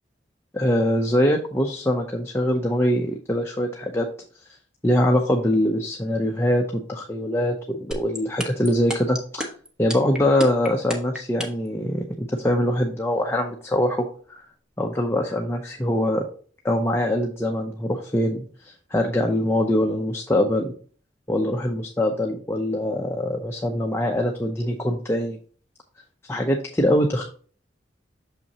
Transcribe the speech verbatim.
آه زيك. بص، أنا كان شاغل دماغي كده شوية حاجات ليها علاقة بال- بالسيناريوهات والتخيلات وال- والحاجات اللي زي كده. يعني بقعد بقى أسأل نفسي، يعني أنت فاهم، الواحد هو أحيانا بتسوحه. أفضل بقى أسأل نفسي، هو لو معايا آلة زمن هروح فين؟ هرجع للماضي ولا المستقبل؟ ولا أروح المستقبل؟ ولا مثلا لو معايا آلة توديني كون تاني؟ في حاجات كتير أوي.